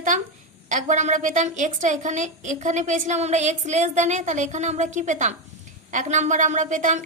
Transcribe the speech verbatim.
পেতাম একবার আমরা পেতাম এক্সটা এখানে এখানে পেয়েছিলাম আমরা এক্স লেস দেন এ, তাহলে এখানে আমরা কি পেতাম এক নাম্বার আমরা পেতাম